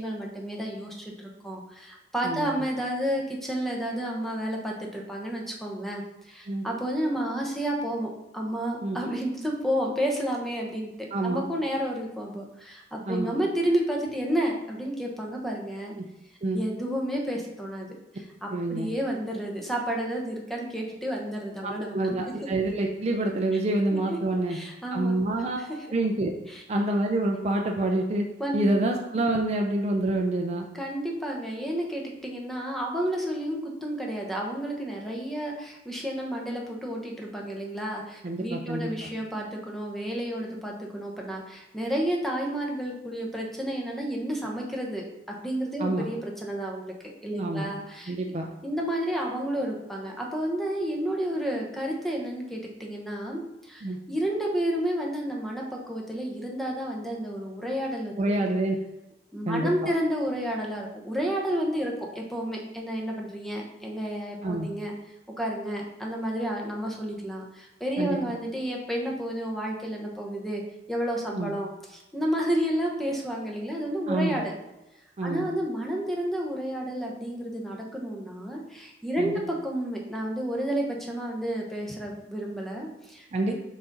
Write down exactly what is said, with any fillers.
மட்டுமே தான் யோசிச்சுட்டுருக்கோம். பார்த்தா அம்மா ம். ஏதாவது கிச்சன்ல ஏதாவது அம்மா வேல பார்த்துட்டு இருப்பாங்கன்னு வச்சுக்கோங்களேன். ம். அப்போ வந்து நம்ம ஆசையா போவோம். "அம்மா" ம். அப்படின்ட்டு போவோம். பேசலாமே அப்படின்ட்டு. ஆமா. நமக்கும் நேரம் இருக்கும் அப்போ. அப்ப எங்க ஆமா. அம்மா திரும்பி பார்த்துட்டு, "என்ன?" அப்படின்னு கேட்பாங்க பாருங்க. ம். ம். எதுவுமே பேச தோணாது. அப்படியே வந்துர்றது. சாப்பாடு ஏதாவது இருக்கான்னு கேட்டுட்டு வந்துர்றது. அந்த அவ்வளவுதான். மாரி தான். இந்த இதுல கில்லி படத்துல விஜய் வந்து மாத்துவானே, ஆமா. "அம்மா" அப்படின்ட்டு. அந்த மாரி ஒரு பாட்ட பாடிட்டு, "இத வந்து தான் சொல்ல வந்தேன்" அப்படின்னு வந்துர வேண்டியது தான். கண்டிப்பாங்க. ஏன்னு கேட்டுக்கிட்டீங்கன்னா, அவங்கள சொல்லியும் குத்தம் கிடையாது. அவங்களுக்கு நெறைய விஷயங்கள் மண்டையில போட்டு ஓட்டிட்டு இருப்பாங்க இல்லைங்களா? கண்டிப்பா, வீட்டோட கண்டிப்பா. விஷயம் பார்த்துக்கணும், வேலையோடது பார்த்துக்கணும். இப்ப நான் நெறைய தாய்மார்களுக்குரிய பிரச்சனை என்னன்னா, என்ன சமைக்கிறது? அப்படிங்கிறதே ஒரு ஆமா, பெரிய பிரச்சனை தான் அவங்களுக்கு. ஆமா. இல்லைங்களா? இ கண்டிப்பா. இந்த மாதிரி அவங்களும் இருப்பாங்க. அப்ப வந்து என்னுடைய ஒரு கருத்து என்னன்னு கேட்டுக்கிட்டீங்கன்னா, ம். இரண்டு பேருமே வந்து அந்த மனப்பக்குவத்துல இருந்தா தான் வந்து அந்த ஒரு உரையாடல் வந்து உரையாடலே மனம் கண்டிப்பா. திறந்த உரையாடலா இருக்கும். உரையாடல் வந்து இருக்கும் எப்பவுமே. "என்ன என்ன பண்றீங்க? எங்க எப்போ ஆமா. வந்தீங்க? உட்காருங்க." அந்த மாதிரி அ நம்ம சொல்லிக்கலாம். பெரியவங்க கண்டிப்பா. வந்துட்டு, "எப்ப என்ன போகுது? உன் வாழ்க்கையில என்ன போகுது? எவ்வளோ ம். சம்பளம்?" இந்த மாதிரி எல்லாம் பேசுவாங்க இல்லைங்களா? அது வந்து ஆமா, உரையாடல். ஆனா ஆமா. வந்து மனம் திறந்த உரையாடல் அப்படிங்கிறது நடக்கணும்னா, இரண்டு ம். பக்கமுமே நான் வந்து ஒருதலை பட்சமா வந்து பேச விரும்பல. கண்டிப்